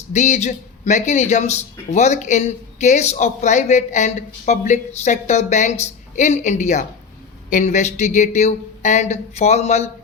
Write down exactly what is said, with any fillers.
These mechanisms work in case of private and public sector banks in India. Investigative and formal